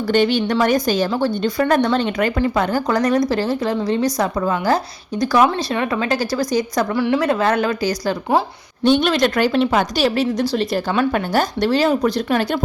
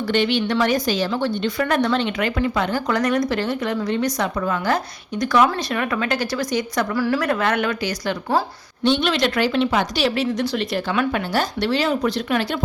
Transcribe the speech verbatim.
Gravy இந்த மாதிரியே செய்யாமல் கொஞ்சம் டிஃப்ரெண்ட்டாக இந்த மாதிரி நீங்கள் ட்ரை பண்ணி பாருங்கள். குழந்தைங்கலேருந்து பெரியவங்க கிளம்பி விரும்பி சாப்பிடுவாங்க. இது காம்பினேஷனோட டொமேட்டோ கெச்சப்பை சேர்த்து சாப்பிடும்போது இன்னுமே வேறு லெவல் டேஸ்ட்டில் இருக்கும். நீங்களும் வீட்டில் ட்ரை பண்ணி பார்த்துட்டு எப்படி இருந்ததுன்னு சொல்லி கமெண்ட் பண்ணுங்கள். இந்த வீடியோ உங்களுக்கு பிடிச்சிருக்குன்னு நினைக்கிறேன்.